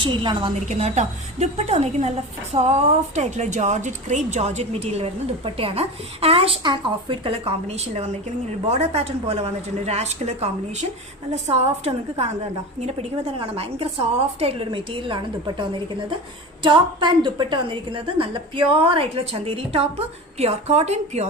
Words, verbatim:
ഷെയ്ഡിലാണ് വന്നിരിക്കുന്നത് കേട്ടോ. ദുപ്പട്ട വന്നിരിക്കുന്നത് നല്ല സോഫ്റ്റ് ആയിട്ടുള്ള ജോർജറ്റ് ക്രേപ്പ് ജോർജറ്റ് മെറ്റീരിയൽ വരുന്ന ദുപ്പട്ടയാണ്. Ash and of white colour കോമ്പിനേഷനിൽ വന്നിരിക്കുന്നത്. ഇങ്ങനെ ഒരു ബോർഡർ പാറ്റേൺ പോലെ വന്നിട്ടുണ്ട്. ഒരു ആഷ് കളർ കോമ്പിനേഷൻ നല്ല സോഫ്റ്റ് നിങ്ങൾക്ക് കാണുന്നുണ്ടോ. ഇങ്ങനെ പിടിക്കുമ്പോൾ തന്നെ കാണാം ഭയങ്കര സോഫ്റ്റ് ആയിട്ടുള്ള ഒരു മെറ്റീരിയലാണ് ദുപ്പട്ട വന്നിരിക്കുന്നത്. ടോപ്പ് ആൻഡ് ദുപ്പട്ട വന്നിരിക്കുന്നത് നല്ല പ്യോർ ആയിട്ടുള്ള Chanderi top, pure cotton, pure